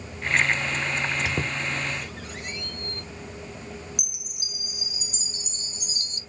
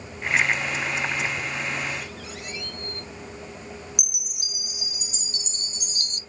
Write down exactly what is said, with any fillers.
(no speech)